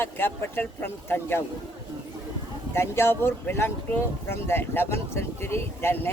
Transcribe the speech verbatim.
Capital from Tanjavur. Tanjavur belonged to from the eleventh century. The